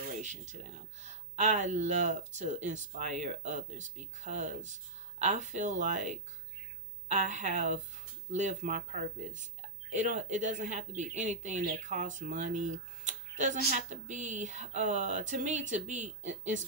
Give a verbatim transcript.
inspiration to them. I love to inspire others because I feel like I have lived my purpose. It don't, it doesn't have to be anything that costs money. It doesn't have to be, uh, to me, to be